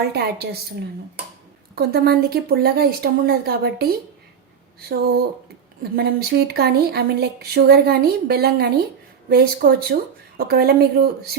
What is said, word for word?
Salt add చేస్తున్నాను. కొంతమందికి పుల్లగా ఇష్టం ఉండదు కాబట్టి సో మనం స్వీట్ కానీ ఐ మీన్ లైక్ షుగర్ కానీ బెల్లం కానీ వేసుకోవచ్చు. ఒకవేళ మీకు